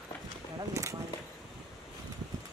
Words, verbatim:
നടന്നു